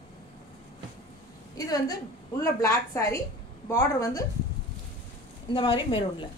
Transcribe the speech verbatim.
இது வந்து உள்ள black saree, border வந்து இந்த மாதிரி மெரூன்ல.